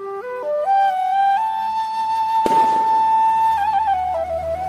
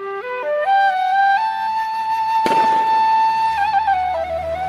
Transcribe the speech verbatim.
(no speech)